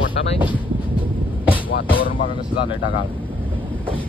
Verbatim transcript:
मोठा नाही. वातावरण बघा कसं झालंय ढगाळ.